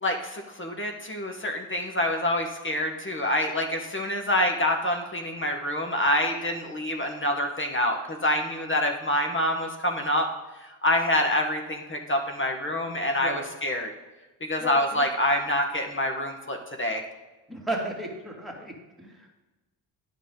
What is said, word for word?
like, secluded to certain things, I was always scared too. I like, as soon as I got done cleaning my room, I didn't leave another thing out 'cause I knew that if my mom was coming up, I had everything picked up in my room, and I was Right. scared because I was like, "I'm not getting my room flipped today." Right, right.